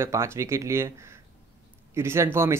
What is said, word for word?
पाँच विकेट लिए। Recent form